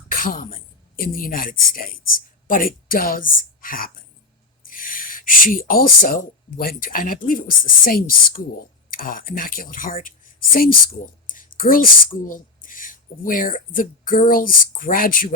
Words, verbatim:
common in the United States, but it does happen. She also went, and I believe it was the same school, uh, Immaculate Heart, same school, girls' school, where the girls graduated